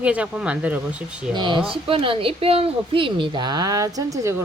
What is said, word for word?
개 작품 만들어 보십시오. 네, 십 번은 입변 호피입니다. 전체적으로